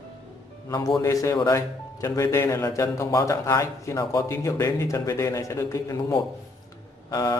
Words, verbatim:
năm vôn đê xê vào đây. Chân vê tê này là chân thông báo trạng thái, khi nào có tín hiệu đến thì chân vê tê này sẽ được kích lên mức một. À,